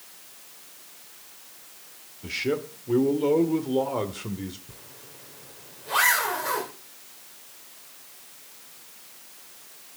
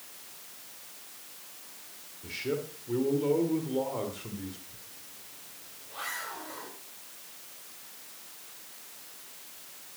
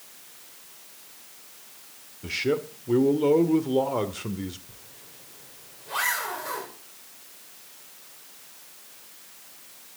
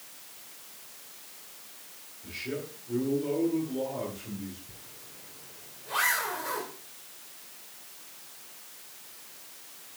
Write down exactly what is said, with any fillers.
The ship we will load with logs from these.